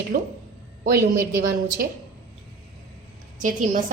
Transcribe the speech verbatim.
જેટલું ઓઇલ ઉમેરી દેવાનું છે, જેથી મસાલા